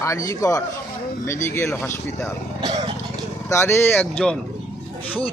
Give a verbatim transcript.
RG Kar medical hospital তারে একজন